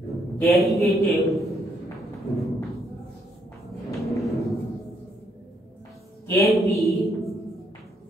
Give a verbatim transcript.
derivative can be